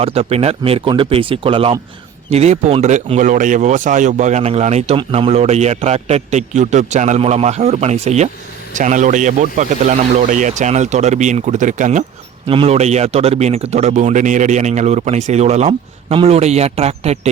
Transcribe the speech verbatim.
பார்த்த பின்னர் மேற்கொண்டு பேசிக்கொள்ளலாம். இதே போன்று உங்களுடைய விவசாய உபகரணங்கள் அனைத்தும் நம்மளுடைய டிராக்டர் டெக் யூடியூப் சேனல் மூலமாக விற்பனை செய்ய சேனலுடைய போர்ட் பக்கத்தில் நம்மளுடைய சேனல் தொடர்பு எண் கொடுத்துருக்காங்க. நம்மளுடைய தொடர்பு எண்ணுக்கு தொடர்பு கொண்டு நேரடியாக நீங்கள் விற்பனை செய்து கொள்ளலாம். நம்மளுடைய டிராக்டர் டெக்